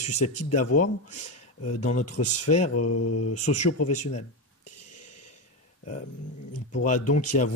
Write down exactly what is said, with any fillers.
susceptible d'avoir euh, dans notre sphère euh, socio-professionnelle. Euh, il pourra donc y avoir